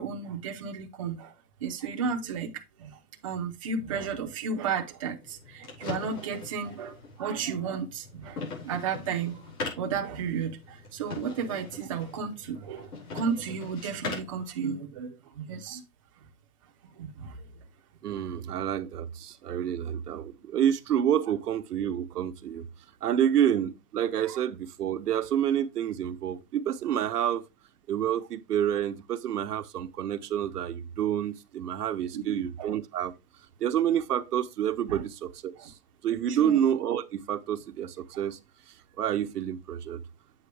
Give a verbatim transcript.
own will definitely come. Yes, so you don't have to like um feel pressured or feel bad that you are not getting what you want at that time or that period. So whatever it is that will come to come to you will definitely come to you. Yes. Mm, I like that. I really like that. It's true. What will come to you will come to you. And again, like I said before, there are so many things involved. The person might have a wealthy parent. The person might have some connections that you don't. They might have a skill you don't have. There are so many factors to everybody's success. So if you don't True. know all the factors to their success, why are you feeling pressured?